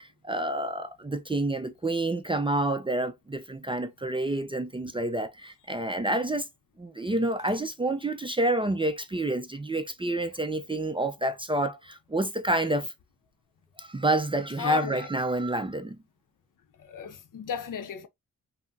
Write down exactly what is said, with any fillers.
uh, the king and the queen come out. There are different kind of parades and things like that. And I was just, you know, I just want you to share on your experience. Did you experience anything of that sort? What's the kind of buzz that you have Um, right now in London? Definitely.